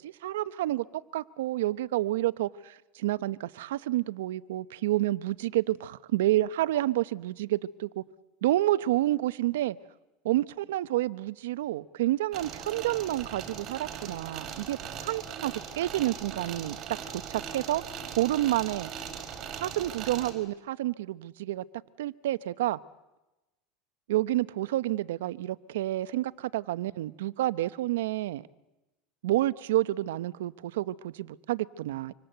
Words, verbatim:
뭐지? 사람 사는 거 똑같고 여기가 오히려 더 지나가니까 사슴도 보이고 비 오면 무지개도 막 매일 하루에 한 번씩 무지개도 뜨고 너무 좋은 곳인데 엄청난 저의 무지로 '굉장한 편견만 가지고 살았구나.' 이게 팡 하고 깨지는 순간이 딱 도착해서 보름 만에 사슴 구경하고 있는 사슴 뒤로 무지개가 딱 뜰 때 제가 '여기는 보석인데 내가 이렇게 생각하다가는 누가 내 손에 뭘 쥐어 줘도 나는 그 보석을 보지 못하겠구나.'